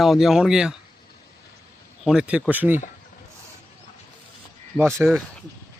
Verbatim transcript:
ਆਉਂਦੀਆਂ ਹੋਣਗੀਆਂ। ਹੁਣ ਇੱਥੇ ਕੁਛ ਨਹੀਂ, ਬਸ